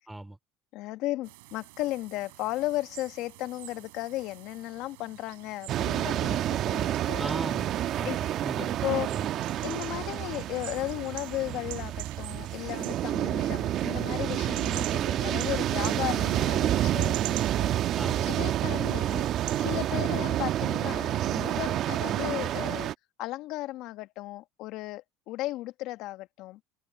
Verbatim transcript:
ஆமா. அதாவது மக்கள் இந்த ஃபாலோவர்ஸ சேர்த்தணுங்கிறதுக்காக என்னென்னலாம் பண்றாங்க அப்படின்னு ஆ. இப் இப்போ இந்த மாரி அ அதாவது உணவுகள் ஆகட்டும், இல்ல வந்து தங்குமிடம் இந்த மாரி விஷயங்கள் அதாவது ஒரு வியாபாரம்னு வச்சுக்கோங்களேன். ஆ. சில பேர்லாம் பார்த்தீங்கன்னா, வந்து அ அலங்காரமாகட்டும், ஒரு உடை உடுத்துறதாகட்டும்,